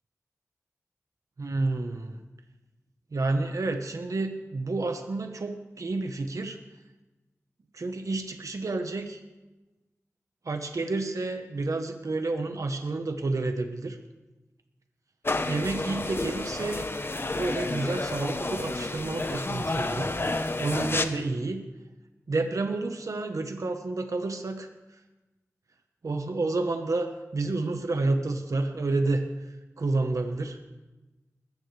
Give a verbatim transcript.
Hmm. Yani evet, şimdi bu aslında çok iyi bir fikir. Çünkü iş çıkışı gelecek. Aç gelirse birazcık böyle onun açlığını da tolere edebilir. Yemek yiyip de gelirse böyle güzel sağlıklı bir atıştırmalık olsun istiyorum. O yönden de iyi. Deprem olursa, göçük altında kalırsak o, o zaman da bizi uzun süre hayatta tutar. Öyle de kullanılabilir.